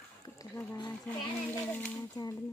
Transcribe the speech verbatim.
Kita